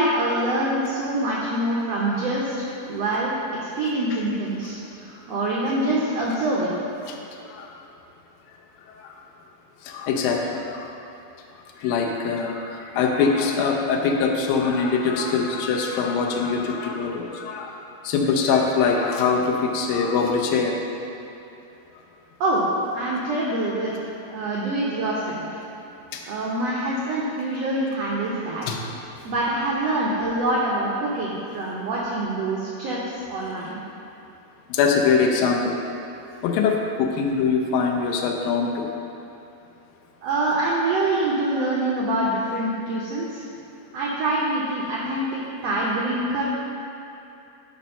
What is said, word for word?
uh, learn so much more from just while experiencing things or even just observing. Exactly. Like uh, I picked up, I picked up so many little skills just from watching YouTube tutorials. Simple stuff like how to fix a wobbly chair. Oh, I'm terrible with uh, do it yourself. Uh, my husband usually handles that, but I have learned a lot about cooking from watching those chefs online. That's a great example. What kind of cooking do you find yourself drawn to? Uh, I'm really into learning about different cuisines. I tried making authentic Thai green curry